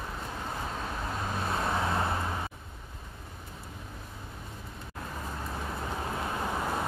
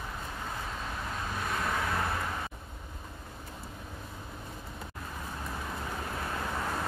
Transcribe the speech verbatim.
(no speech)